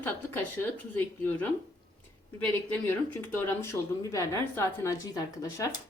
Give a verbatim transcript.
tatlı kaşığı tuz ekliyorum. Biber eklemiyorum çünkü doğramış olduğum biberler zaten acıydı arkadaşlar.